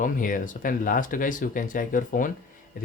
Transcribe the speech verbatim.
from here. So when last guys you can check your phone